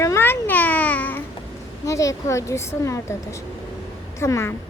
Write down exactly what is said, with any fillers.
Anne. Nereye koyduysan oradadır. Tamam.